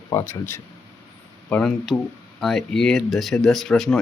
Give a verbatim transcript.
પાછળ છે, પરંતુ આ એ દસે દસ પ્રશ્નો